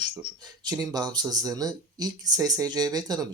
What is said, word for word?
Çin'in bağımsızlığını ilk S S C B tanımıştır.